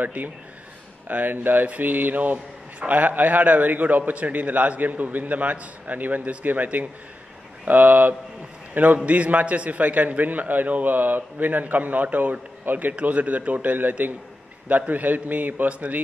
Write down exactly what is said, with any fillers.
team. And uh, if we, you know, I, I had a very good opportunity in the last game to win the match, and even this game, I think, uh, you know, these matches, if I can win, uh, you know, uh, win and come not out or get closer to the total, I think that will help me personally.